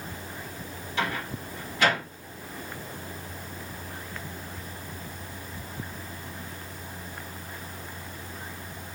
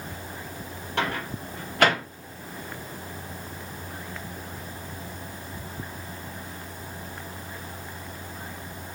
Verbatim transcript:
(no speech)